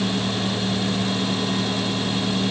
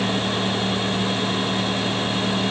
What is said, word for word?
(no speech)